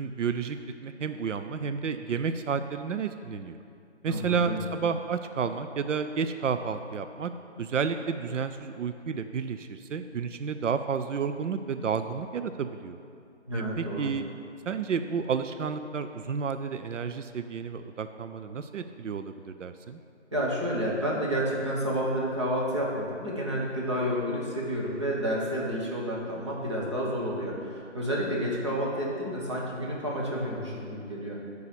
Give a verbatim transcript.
Biyolojik ritmi hem uyanma hem de yemek saatlerinden etkileniyor. Mesela Tamam. sabah aç kalmak ya da geç kahvaltı yapmak özellikle düzensiz uykuyla birleşirse gün içinde daha fazla yorgunluk ve dalgınlık yaratabiliyor. E, Evet, doğru. peki sence bu alışkanlıklar uzun vadede enerji seviyeni ve odaklanmanı nasıl etkiliyor olabilir dersin? Ya, şöyle, ben de gerçekten sabahları kahvaltı yapmadığımda genellikle daha yorgun hissediyorum ve derse ya da işe odaklanmam biraz daha zor oluyor. Özellikle geç kahvaltı ettiğimde sanki günü tam açamıyormuşum gibi geliyor.